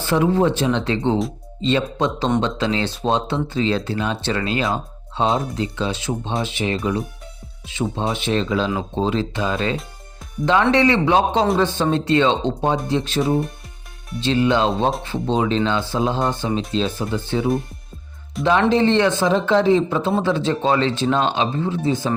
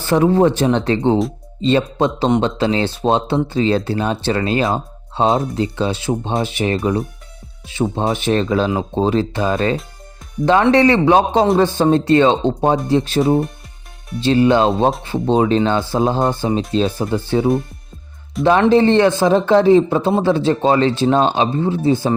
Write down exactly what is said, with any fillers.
ಸರ್ವ ಜನತೆಗೂ ಎಪ್ಪತ್ತೊಂಬತ್ತನೇ ಸ್ವಾತಂತ್ರ್ಯ ದಿನಾಚರಣೆಯ ಹಾರ್ದಿಕ ಶುಭಾಶಯಗಳು ಶುಭಾಶಯಗಳನ್ನು ಕೋರಿದ್ದಾರೆ ದಾಂಡೇಲಿ ಬ್ಲಾಕ್ ಕಾಂಗ್ರೆಸ್ ಸಮಿತಿಯ ಉಪಾಧ್ಯಕ್ಷರು, ಜಿಲ್ಲಾ ವಕ್ಫ್ ಬೋರ್ಡಿನ ಸಲಹಾ ಸಮಿತಿಯ ಸದಸ್ಯರು, ದಾಂಡೇಲಿಯ ಸರಕಾರಿ ಪ್ರಥಮ ದರ್ಜೆ ಕಾಲೇಜಿನ ಅಭಿವೃದ್ಧಿ ಸಮಿತಿ